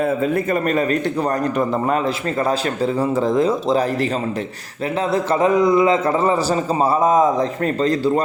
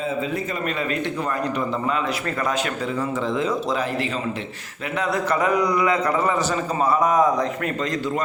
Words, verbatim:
வெள்ளிக்கிழமையில் வீட்டுக்கு வாங்கிட்டு வந்தோம்னா லட்சுமி கடாட்சியம் பெருகுங்கிறது ஒரு ஐதீகம் உண்டு. ரெண்டாவது கடலில் கடலரசனுக்கு மகளா லட்சுமி போய் துர்வா